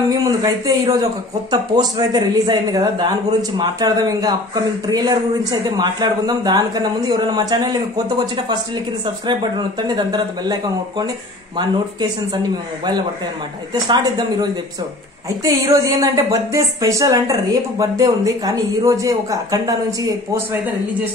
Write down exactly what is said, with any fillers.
మీ ముందుకైతే ఈ రోజు ఒక కొత్త పోస్టర్ అయితే రిలీజ్ అయింది కదా, దాని గురించి మాట్లాడదాం. ఇంకా అప్కమింగ్ ట్రైలర్ గురించి అయితే మాట్లాడుకుందాం. దానికన్నా ముందు ఎవరైనా మా ఛానల్ కొత్తగా వచ్చేట ఫస్ట్ కింద సబ్స్క్రైబ్ బటన్ నొక్కండి, దాని తర్వాత బెల్ ఐకాన్ కొట్టుకోండి. మా నోటిఫికేషన్స్ అన్ని మేము మొబైల్ లో పడతాయి అనమాట. అయితే స్టార్ట్ ఇద్దాం ఈ రోజు ఎపిసోడ్. అయితే ఈ రోజు ఏంటంటే బర్త్డే స్పెషల్, అంటే రేపు బర్త్డే ఉంది కానీ ఈ రోజే ఒక అఖండ నుంచి పోస్టర్ అయితే రిలీజ్ చేసి